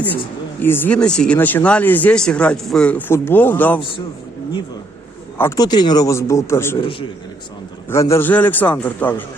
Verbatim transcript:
Из Винницы и начинали здесь играть в футбол, а, да? Все, Нива. А кто тренер у вас был первый? Гандаржи Александр. Гандаржи Александр также.